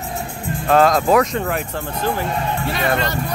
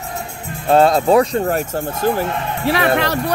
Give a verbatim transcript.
Uh, abortion rights, I'm assuming. You're not yeah, a proud boy?